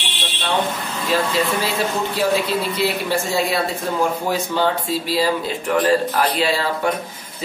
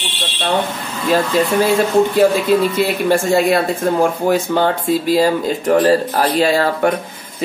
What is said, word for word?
करता हूँ या जैसे मैं इसे पुट किया देखिए नीचे एक मैसेज आ गया, यहाँ देख सकते मॉर्फो स्मार्ट सीबीएम इंस्टॉलर आ गया यहाँ पर।